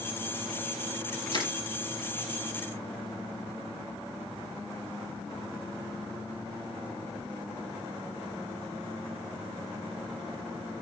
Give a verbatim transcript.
(no speech)